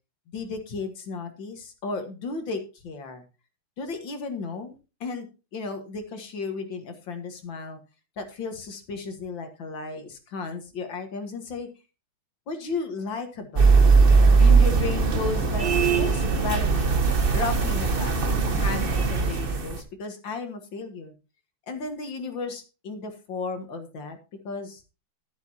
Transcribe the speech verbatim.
Did the kids notice, or do they care? Do they even know? And, you know, the cashier within a friendly smile that feels suspiciously like a lie scans your items and say, would you like a bite? And your brain goes like this, like rocking the back, hand open the universe because I am a failure. And then the universe in the form of that because